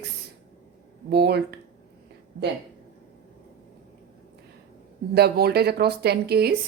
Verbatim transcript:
volt. Then the voltage across ten K is